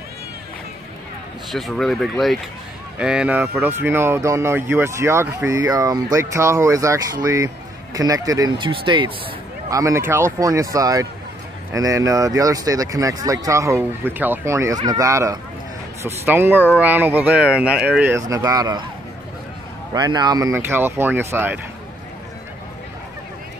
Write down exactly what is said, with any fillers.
It's just a really big lake. And uh, for those of you know don't know U S geography, um, Lake Tahoe is actually connected in two states. I'm in the California side, and then uh, the other state that connects Lake Tahoe with California is Nevada. So somewhere around over there in that area is Nevada. Right now I'm in the California side.